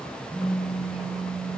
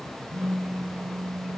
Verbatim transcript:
(no speech)